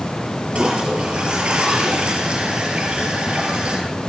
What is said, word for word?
(no speech)